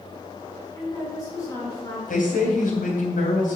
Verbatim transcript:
They say he's making barrels